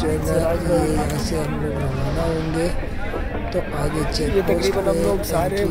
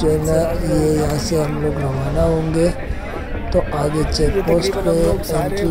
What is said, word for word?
train ये यहाँ से हम लोग रवाना होंगे तो आगे चेक पोस्ट पे